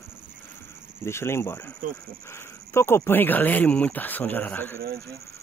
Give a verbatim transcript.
Deixa ela embora. Tocou. Tocou pão, galera, e muita ação de arará. Grande,